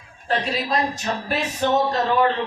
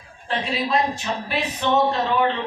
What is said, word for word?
तकरीबन छब्बीस सौ करोड़